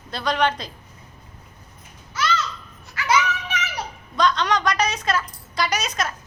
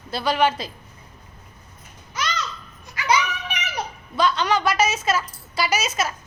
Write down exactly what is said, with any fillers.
దెబ్బలు పడతాయి. అమ్మ బట్ట తీసుకురా, కట్ట తీసుకురా.